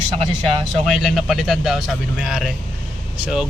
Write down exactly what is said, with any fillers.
na kasi siya. So ngayon lang napalitan daw, sabi ng may-ari. So